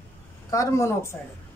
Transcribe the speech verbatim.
Carbon monoxide.